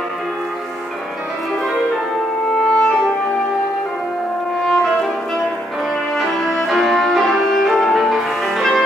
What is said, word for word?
(no speech)